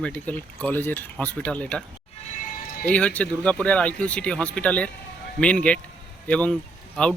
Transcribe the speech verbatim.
Medical কলেজের hospital এটা। এই হচ্ছে দুর্গাপুরের আইকিউ সিটি হসপিটালের মেন গেট এবং আউট